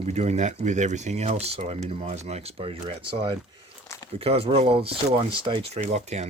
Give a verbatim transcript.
We'll be doing that with everything else, so I minimize my exposure outside because we're all still on stage three lockdown.